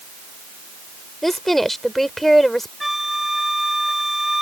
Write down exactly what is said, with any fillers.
This finished the brief period of response.